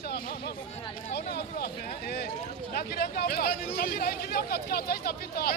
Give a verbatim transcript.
Naona Abdullah eh, na kirenga huko. Sabira ikilio katika taifa pita.